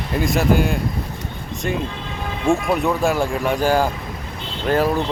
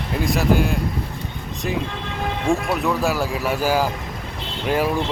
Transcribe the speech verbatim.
એની સાથે સિંગ ભૂખ પણ જોરદાર લાગે. એટલે આજે આ રૈયા રોડ ઉપર